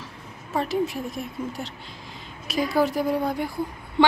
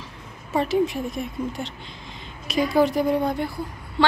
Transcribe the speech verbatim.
پارتی میشه دیگه کمتر که کار دبره بابی خو